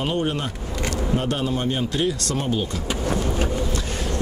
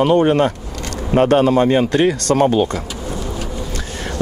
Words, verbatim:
Установлено на данный момент три самоблока.